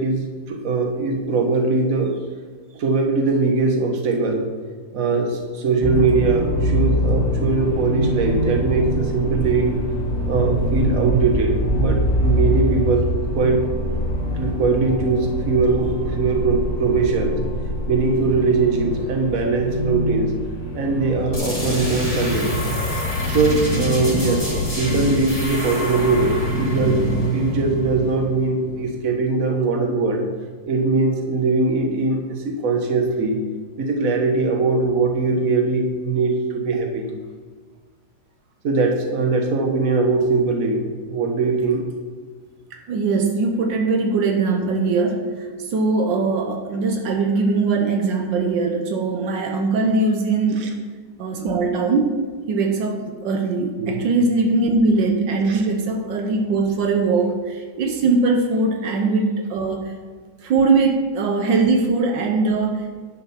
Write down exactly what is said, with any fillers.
is uh, is probably the probably the biggest obstacle. Uh, s- social media shows a, shows a polished life that makes the simple living uh, feel outdated. But many people quite quietly choose fewer fewer pro- professions, meaningful relationships, and balanced routines, and they are often more content. So uh, yes, people live in a possible way. It does it just does not mean escaping the modern world. It means living it in consciously with clarity about what you really need to be happy. So that's uh, that's my opinion about simple living. What do you think? Yes, you put a very good example here. So, uh, just I will give you one example here. So, my uncle lives in a small town. He wakes up early. Actually, he's living in village, and he wakes up early, goes for a walk. Eats simple food and with uh, food with uh, healthy food and uh,